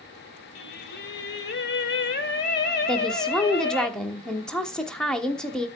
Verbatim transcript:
Then he swung the dragon and tossed it high into the